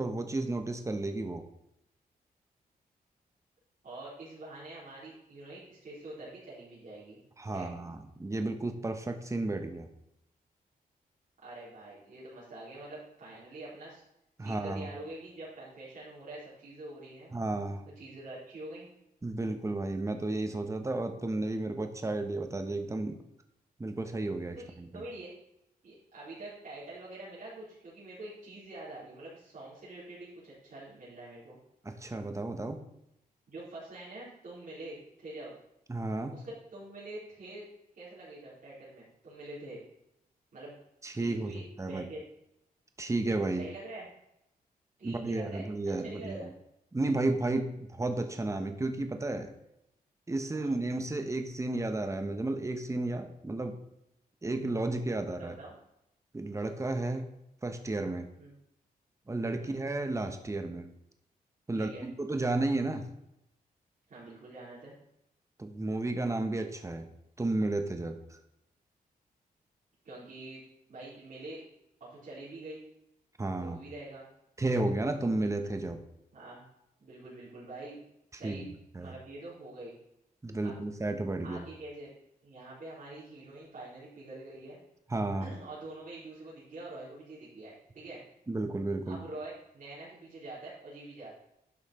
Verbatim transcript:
तो वो चीज़ नोटिस कर लेगी वो। और इस बहाने हमारी हीरोइन स्टेज से उतर के चली भी जाएगी। हाँ क्या? हाँ, ये बिल्कुल परफेक्ट सीन बैठ गया। अरे भाई ये तो मस्त आ गया, मतलब फाइनली अपना सीन तो तैयार हाँ हो गया कि जब कन्फेशन हो रहा है, सब चीजें हो रही हैं, तो हाँ, चीजें तो अच्छी हो गई। बिल्कुल भाई, मैं तो यही सोच रहा था और तुमने भी मेरे को अच्छा आइडिया बता दिया एकदम। बिल्कुल सही हो गया तो इस टाइम पे। तुम्हें ये, ये अभी तक टाइटल वगैरह मिला कुछ? क्योंकि मेरे को एक चीज याद आ रही है, मतलब सॉन्ग से रिलेटेड ही कुछ अच्छा मिल रहा है मेरे को। अच्छा, बताओ बताओ। जो फर्स्ट लाइन है ना, तुम मिले थे जब, हाँ, उसका तुम मिले थे कैसा लगेगा टाइटल में, तुम मिले थे, मतलब ठीक हो ये सकता है भाई। कैसे? ठीक है भाई। सही लग रहा है? ठीक ही बढ़िया लग है, रहा है, बढ़िया है, अच्छा नहीं लग बढ़िया है। रहा? नहीं भाई भाई, बहुत अच्छा नाम है, क्योंकि पता है इस हाँ नेम से एक सीन याद आ रहा है मुझे, मतलब एक सीन या मतलब एक लॉजिक याद आ रहा बताओ है। बताओ। कि लड़का है फर्स्ट ईयर में हम्म। और लड़की हम्म। है लास्ट ईयर में, तो ठीक है। लड़की को तो जाना ही है ना। हाँ बिल्कुल जाना था। तो मूवी का नाम भी अच्छा है, तुम मिले थे जब। क्योंकि भाई मिले और फिर चली भी गई, तो वो हाँ, भी रहेगा। थे हो गया ना, तुम मिले थे जब। हाँ बिल्कुल बिल्कुल भाई। सही। ठीक है, मतलब ये तो हो गई। अब बिल्कुल सेट बैठ गया। आगे कैसे? यहाँ पे हमारी हीरोइन फाइनली पिघल गई है। हाँ, और दोनों को एक दूसरे को दिख गया, और रॉय को भी ये दिख गया है, ठीक है। बिल्कुल बिल्कुल। अब रॉय नैना के पीछे जाता है और ये भी जाता है।